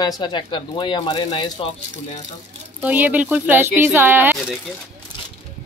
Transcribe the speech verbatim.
मैं इसका चेक कर दूंगा। ये हमारे नए स्टॉक्स खुले हैं सब, तो ये बिल्कुल फ्रेश पीस आया है। ये देखिए